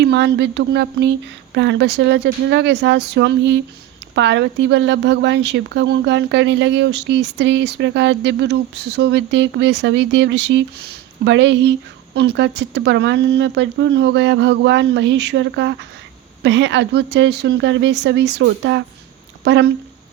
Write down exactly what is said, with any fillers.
श्रीमान विद्युक्त अपनी प्राण वत्सला चंद्रिका के साथ स्वयं ही पार्वती वल्लभ भगवान शिव का गुणगान करने लगे। उसकी स्त्री इस प्रकार दिव्य रूप सुशोभित देख वे सभी देव ऋषि बड़े ही उनका चित्त परमानंद में परिपूर्ण हो गया। भगवान महेश्वर का वह अद्भुत चरित्र सुनकर वे सभी श्रोता परम